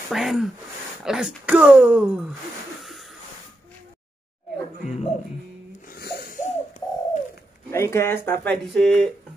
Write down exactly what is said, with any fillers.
ten. Let's go. Hmm. Ayo guys, tapai dhisik.